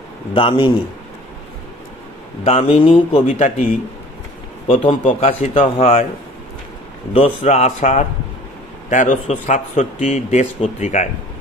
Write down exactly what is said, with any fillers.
দামিনী। দামিনী কবিতাটি প্রথম প্রকাশিত হয় দোসরা আষাঢ় তেরোশো সাতষট্টি দেশ পত্রিকায়।